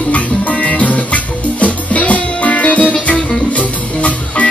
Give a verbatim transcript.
(no speech)